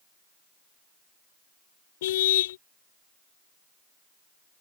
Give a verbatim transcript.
(no speech)